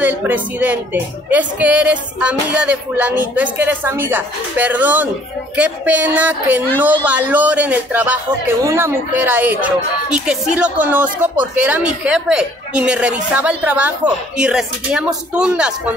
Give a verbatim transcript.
del presidente, es que eres amiga de fulanito, es que eres amiga. Perdón, qué pena que no valoren el trabajo que una mujer ha hecho, y que sí lo conozco porque era mi jefe y me revisaba el trabajo y recibíamos tundas con